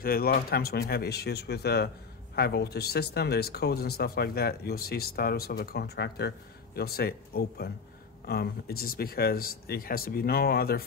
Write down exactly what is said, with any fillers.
A lot of times when you have issues with a high voltage system, there's codes and stuff like that, you'll see status of the contractor, you'll say open. Um, it's just because it has to be no other